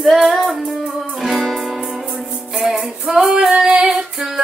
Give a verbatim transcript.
the moon and pull it to